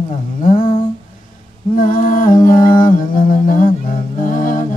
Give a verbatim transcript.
na na na na na na na na.